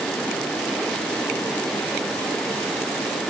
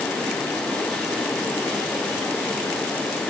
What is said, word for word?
(no speech)